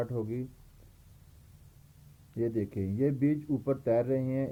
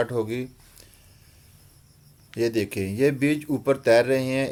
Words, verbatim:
होगी। ये देखें, ये बीज ऊपर तैर रहे हैं।